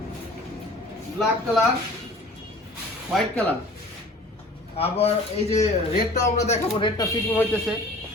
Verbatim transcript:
Black colour, white colour, আবার এই যে রেডটাও আমরা দেখাবো, রেডটা ফিটিং হইতেছে।